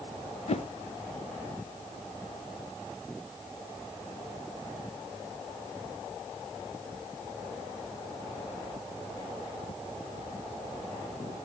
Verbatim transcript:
(no speech)